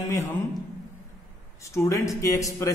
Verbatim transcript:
में हम स्टूडेंट्स के एक्सप्रेस